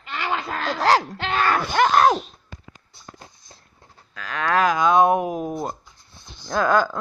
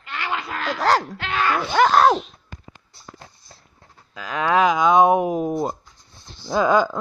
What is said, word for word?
Again! Ow! Ow! Uh,